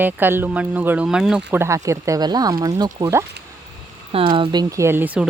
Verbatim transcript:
ಕಲ್ಲು ಮಣ್ಣುಗಳು ಮಣ್ಣು ಕೂಡ ಹಾಕಿರ್ತೇವಲ್ಲ, ಆ ಮಣ್ಣು ಕೂಡ ಬೆಂಕಿಯಲ್ಲಿ ಸುಡು